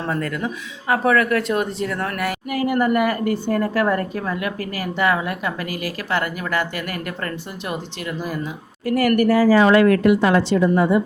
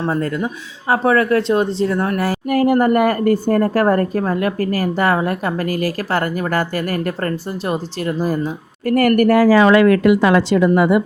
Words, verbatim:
വന്നിരുന്നു. അപ്പോഴൊക്കെ ചോദിച്ചിരുന്നു, നൈന നല്ല ഡിസൈനൊക്കെ വരയ്ക്കുമല്ലോ, പിന്നെ എന്താ അവളെ കമ്പനിയിലേക്ക് പറഞ്ഞു വിടാത്തതെന്ന് എൻ്റെ ഫ്രണ്ട്സും ചോദിച്ചിരുന്നു എന്ന്. പിന്നെ എന്തിനാ ഞാൻ അവളെ വീട്ടിൽ തളച്ചിടുന്നത്,